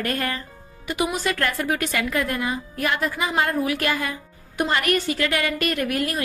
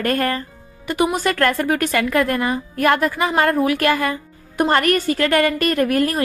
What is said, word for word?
बड़े हैं तो तुम उसे ट्रेसर ब्यूटी सेंड कर देना। याद रखना हमारा रूल क्या है, तुम्हारी ये सीक्रेट आइडेंटिटी रिवील नहीं हुई